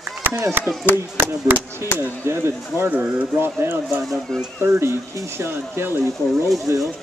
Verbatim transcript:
Pass complete to number ten, Devin Carter, brought down by number thirty, Keyshawn Kelly for Rolesville.